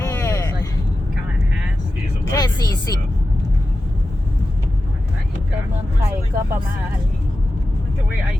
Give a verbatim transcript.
เออแค่สี่สิบแต่เมืองไทยก็ประมาณ